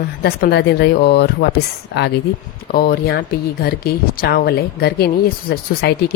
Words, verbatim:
दस पंद्रह दिन रही और वापस आ गई थी। और यहाँ पे ये घर के चावल है, घर के नहीं, ये सोसाइटी के